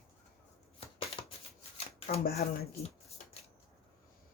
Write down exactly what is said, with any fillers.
tambahan lagi.